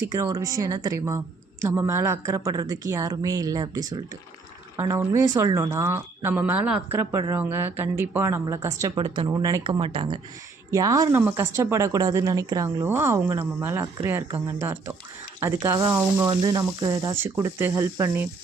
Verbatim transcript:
யோசிக்கிற ஒரு விஷயம் என்ன தெரியுமா, நம்ம மேலே அக்கறைப்படுறதுக்கு யாருமே இல்லை அப்படி சொல்லிட்டு. ஆனால் உண்மையை சொல்லணுன்னா நம்ம மேலே அக்கறைப்படுறவங்க கண்டிப்பாக நம்மளை கஷ்டப்படுத்தணும்னு நினைக்க மாட்டாங்க. யார் நம்ம கஷ்டப்படக்கூடாதுன்னு நினைக்கிறாங்களோ அவங்க நம்ம மேலே அக்கறையாக இருக்காங்கன்னு தான் அர்த்தம். அதுக்காக அவங்க வந்து நமக்கு ஏதாச்சும் கொடுத்து ஹெல்ப் பண்ணி